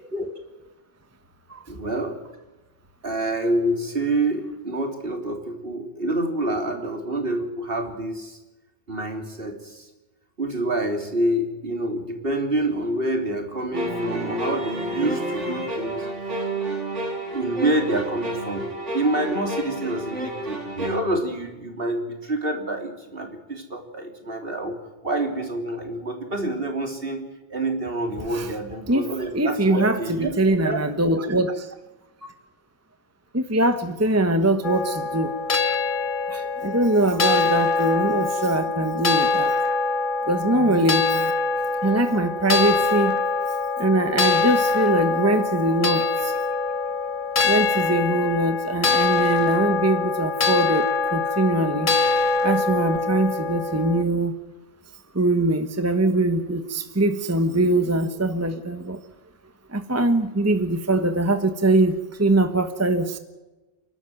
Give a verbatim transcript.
Well, I would say not a lot of people. A lot of people are adults, but not a lot of people have these mindsets, which is why I say, you know, depending on where they are coming from, how they used to do things, in where they are coming from, they might not see this thing as a big deal. Yeah, obviously, you, you might be triggered by it, you might be pissed off by it, you might be like, oh, why are you doing something like this? But the person has never even seen anything wrong in what they are doing because If honestly, if that's you what have to be they telling an adult what if you have to be telling an adult what to do, I don't know about that though. I'm not sure I can deal with that. Because normally I like my privacy and I, I just feel like rent is a lot. Rent is a whole lot and, and then I won't be able to afford it continually. That's why I'm trying to get a new roommate so that maybe we could split some bills and stuff like that. But I can't live with the fact that I have to tell you clean up after yourself.